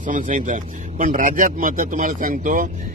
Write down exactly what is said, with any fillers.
समज सांगितलं. पण राज्यात मात्र तुम्हाला सांगतो